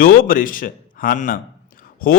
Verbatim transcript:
ਜੋ ਬ੍ਰਿਸ਼ ਹਨ। ਹੋਰ